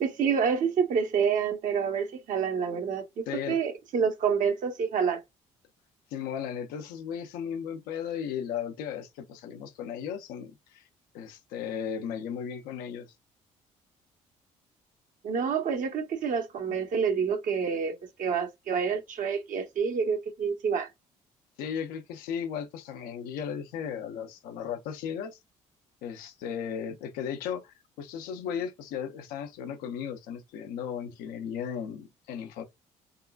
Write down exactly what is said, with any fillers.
Pues sí, a veces se presean, pero a ver si jalan, la verdad. Yo creo Pero, que si los convenzo, sí jalan. Simón, la neta, esos güeyes son bien buen pedo y la última vez que pues salimos con ellos, um, este, me llevo muy bien con ellos. No, pues yo creo que si los convence, les digo que, pues que vas, que vaya al Shrek y así, yo creo que sí, sí van. Sí, yo creo que sí, igual pues también, yo ya le dije a las, a las ratas ciegas, este, de que de hecho, justo esos güeyes pues ya están estudiando conmigo, están estudiando ingeniería en, en Info.